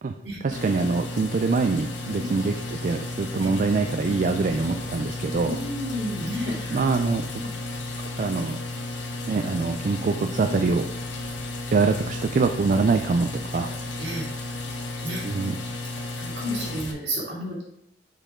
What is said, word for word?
うん、確かにあの筋トレ前に別にできててずっと問題ないからいいやぐらいに思ってたんですけど、まああのあの、ね、あの肩甲骨あたりを柔らかくしとけばこうならないかもとか、うん、かもしれないです。あの